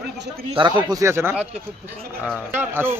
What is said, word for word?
তারা খুব খুশি আছে না?